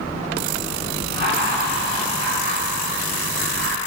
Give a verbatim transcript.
(no speech)